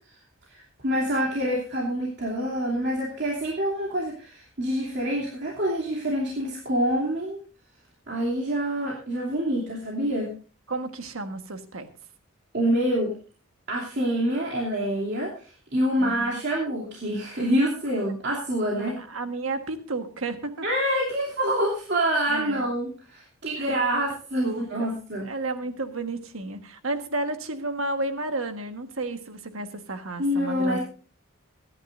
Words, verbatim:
Começam a querer ficar vomitando, mas é porque é sempre alguma coisa de diferente, qualquer coisa de diferente que eles comem, aí já, já vomita, sabia? Como que chama os seus pets? O meu, a fêmea é Leia e o macho é Luke. E o seu? A sua, né? A minha é Pituca. Que fofa! Ah, É, não. Que graça! Nossa. ela é muito bonitinha. Antes dela eu tive uma Weimaraner. Não sei se você conhece essa raça, uma Não, mas